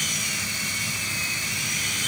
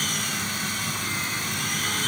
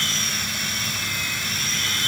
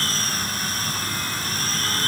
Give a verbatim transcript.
(no speech)